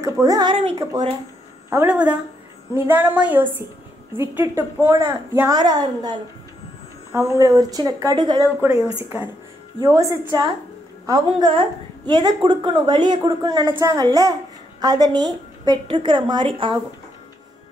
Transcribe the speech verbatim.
போது ஆரம்பிக்க போகிறேன், அவ்வளவுதான். நிதானமாக யோசி. விட்டுட்டு போன யாராக இருந்தாலும் அவங்கள ஒரு சின்ன கடுகளவு கூட யோசிக்காது. யோசிச்சா அவங்க எதை கொடுக்கணும், வழியை கொடுக்கணும்னு நினச்சாங்கல்ல, அதை நீ பெற்றுக்கிற மாதிரி ஆகும்.